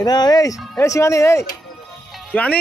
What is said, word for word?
Mira, ey, ey, Shivani, ey, Shivani.